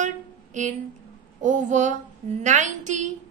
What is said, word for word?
in over ninety